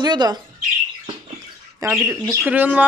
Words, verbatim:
oluyor da. Ya bir bu kırığın var.